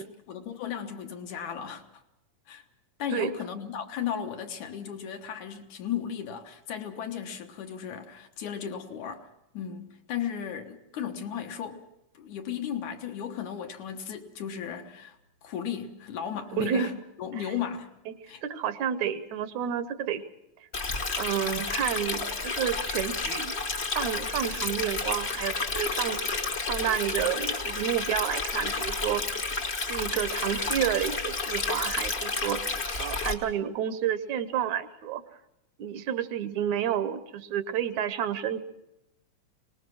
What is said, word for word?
我的工作量就会增加了。但也有可能对的。领导看到了我的潜力，就觉得他还是挺努力的，在这个关键时刻就是接了这个活儿。嗯，但是各种情况也说也不一定吧，就有可能我成了自就是苦力老马那个牛牛马。哎，这个好像得怎么说呢？这个得，嗯，看就是全局放放长眼光，还有就是放放大你的就是目标来看，比如说是一个长期的一个计划，还是说呃按照你们公司的现状来说，你是不是已经没有就是可以再上升